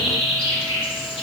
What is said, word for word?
(no speech)